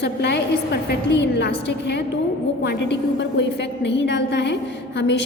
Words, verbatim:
supply इस perfectly elastic है तो वो क्वांटिटी के ऊपर कोई इफेक्ट नहीं डालता है, हमेशा